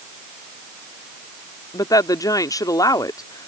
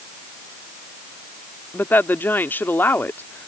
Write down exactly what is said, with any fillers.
but that the giant should allow it,